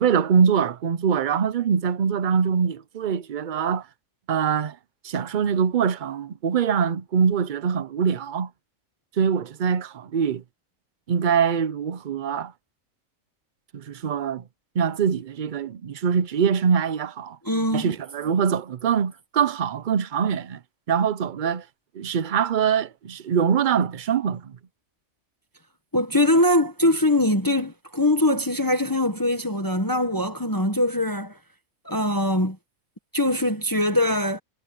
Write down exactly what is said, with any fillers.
为了工作而工作，然后就是你在工作当中也会觉得，呃，享受这个过程，不会让工作觉得很无聊。所以我就在考虑，应该如何，就是说让自己的这个，你说是职业生涯也好，还是嗯。什么，如何走得更更好、更长远，然后走的使它和使融入到你的生活当中。我觉得那就是你对工作其实还是很有追求的。那我可能就是，呃，就是觉得